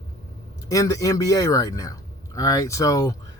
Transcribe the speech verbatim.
in the N B A right now. All right, so